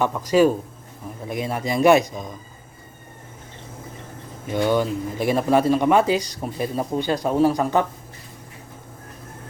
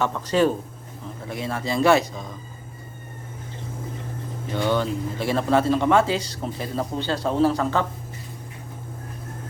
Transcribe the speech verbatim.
papaksiw. O, lalagay natin yan guys. O. Yun. Lagyan na po natin ng kamatis. Kompleto na po siya sa unang sangkap.